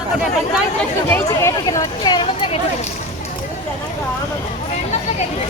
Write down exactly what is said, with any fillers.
പഞ്ചായത്ത് ജയിച്ച് കേട്ടിക്കണം, ഒറ്റ എണ്ണത്തെ കേട്ടിക്കണം.